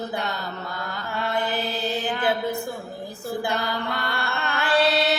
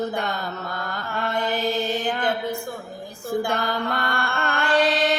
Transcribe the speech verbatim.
सुदामा आए, जब सुनी सुदामा आए।